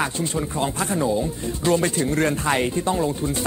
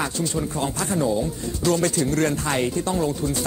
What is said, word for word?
จากชุมชนคลองพระโขนงรวมไปถึงเรือนไทยที่ต้องลงทุน